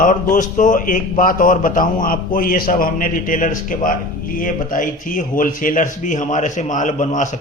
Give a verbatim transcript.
और दोस्तों एक बात और बताऊं आपको, ये सब हमने रिटेलर्स के लिए बताई थी, होलसेलर्स भी हमारे से माल बनवा सकते